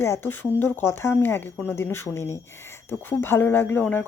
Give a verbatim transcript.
এত সুন্দর কথা আমি আগে কোনো দিনও শুনিনি। তো খুব ভালো লাগলো ওনার